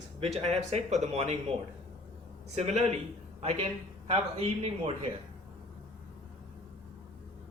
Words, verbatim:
which I have set for the morning mode. Similarly, I can have evening mode here.